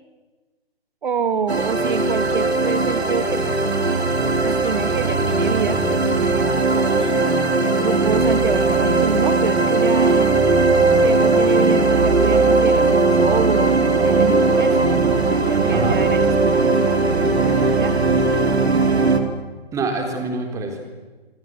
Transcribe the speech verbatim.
o, o si en cualquier pues, sentido que estimen que ya tiene vida, pues los grupos antiabortistas dicen, no, pero es que ya, ya no tiene vida, entonces ya podría considerarse un óvulo, eso, tendría ya derechos políticos. ¿Ya? Nada, eso a mí no me parece.